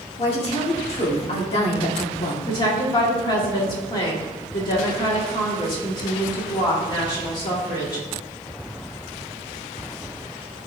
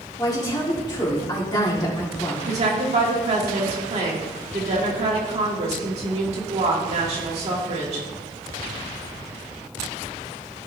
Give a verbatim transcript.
Why, to tell you the truth, I dined at her club. Protected by the President's plank, the Democratic Congress continued to block national suffrage.